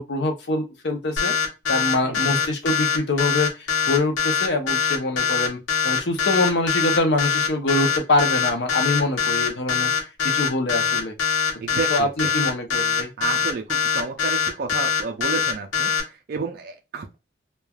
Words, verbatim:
প্রভাব ফল ফেলতেছে। তার মা মস্তিষ্ক বিকৃতভাবে গড়ে উঠতেছে এবং সে মনে করেন মানে সুস্থ মন মানসিকতার মানুষ হিসেবে গড়ে উঠতে পারবে না। আমা আমি মনে করি এ ধরনের কিছু হলে আসলে। তো এক্সাক্টলি, আপনি কি এক্সাক্টলি। মনে করেন ভাই? আসলে খুব চমৎকার একটি কথা আ বলেছেন আপনি এবং এ আপ